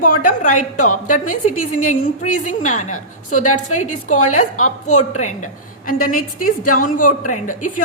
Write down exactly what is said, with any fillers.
bottom, right top. That means it is in an increasing manner. So that's why it is called as upward trend. And the next is downward trend. If you